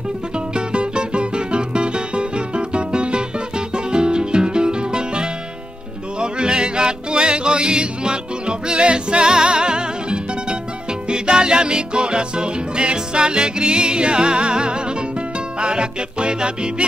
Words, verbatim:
Doblega tu egoísmo a tu nobleza y dale a mi corazón esa alegría para que pueda vivir.